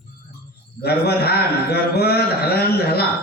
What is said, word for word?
गर्भधान गर्भधारण झाला